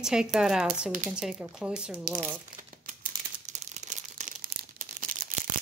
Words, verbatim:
Take that out so we can take a closer look.